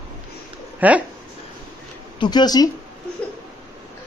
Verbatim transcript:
हैं? तू क्यों सी